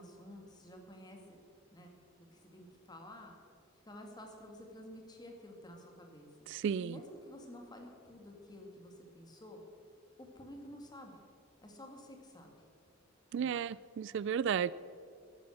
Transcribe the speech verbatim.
assunto, você já conhece, né, do que você tem que falar, fica mais fácil para você transmitir aquilo que está na sua cabeça. Sim. Mesmo que você não fale tudo aquilo que você pensou, o público não sabe. É só você que sabe. É, isso é verdade.